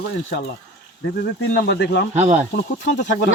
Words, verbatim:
ইনশাআল্লাহ। দেখতে দেখতে তিন নাম্বার দেখলাম। হ্যাঁ ভাই, কোনো খুঁতখান্ত থাকবে না।